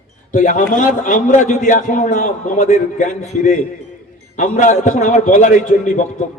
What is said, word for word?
তো আমার আমরা যদি এখনো না আমাদের জ্ঞান ফিরে, আমরা তখন আমার বলার এই জন্যই বক্তব্য